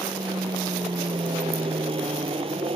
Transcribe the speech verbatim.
(no speech)